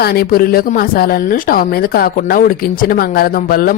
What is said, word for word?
పానీపూరిలోకి మసాలాలను stove మీద కాకుండా ఉడికించిన బంగాళదుంపల్లో